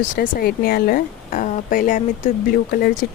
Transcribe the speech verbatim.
दुसऱ्या साईडने आलो आहे. पहिले आम्ही तो ब्ल्यू कलरची